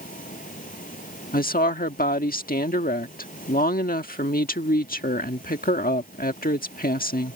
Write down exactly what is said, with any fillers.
I saw her body stand erect, long enough for me to reach her and pick her up after its passing,